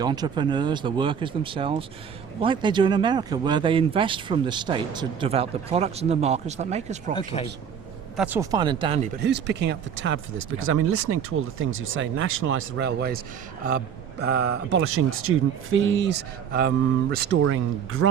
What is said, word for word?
The entrepreneurs, the workers themselves, like they do in America, where they invest from the state to develop the products and the markets that make us prosperous. Okay. That's all fine and dandy, but who's picking up the tab for this? Because, yeah. I mean, listening to all the things you say, nationalise the railways, uh, uh, abolishing student fees, um, restoring grants,